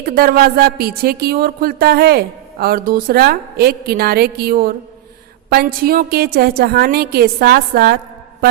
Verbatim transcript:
एक दरवाज़ा पीछे की ओर खुलता है और दूसरा एक किनारे की ओर। पंछियों के चहचहाने के साथ साथ